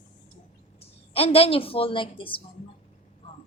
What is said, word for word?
And then you fold like this one. Oh.